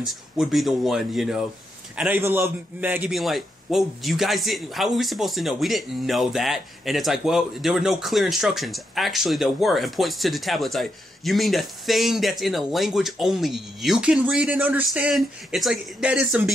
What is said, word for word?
would be the one, you know. And I even love Maggie being like, well, you guys didn't, how were we supposed to know? We didn't know that. And it's like, well, there were no clear instructions. Actually, there were, and points to the tablets like, you mean the thing that's in a language only you can read and understand? It's like, that is some